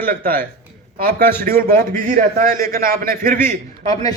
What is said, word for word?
लगता है। आपका शेड्यूल बहुत बिजी रहता है, लेकिन आपने फिर भी अपने